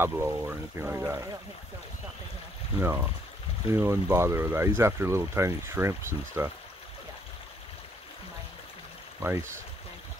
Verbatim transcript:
Pablo or anything oh, like that. I don't think so. It's not big enough. No, he wouldn't bother with that. He's after little tiny shrimps and stuff. Yeah. Mice. And mice. Okay.